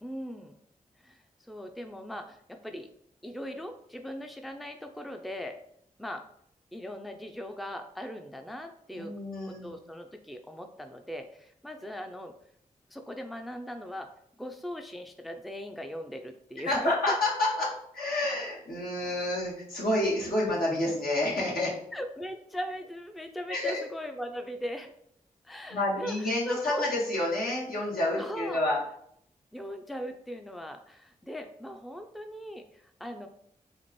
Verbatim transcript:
うん。そう、でも、まあ、やっぱりいろいろ自分の知らないところで、まあ、いろんな事情があるんだなっていううことをその時思ったので、まず、あの、そこで学んだのは、誤送信したら全員が読んでるっていう。うーん、すごいすごい学びですね。めちゃめちゃめちゃめちゃすごい学びで。まあ、人間の差がですよね、読んじゃうっていうのそう、は。読んじゃうっていうのは。で、ま、ほんとに、あの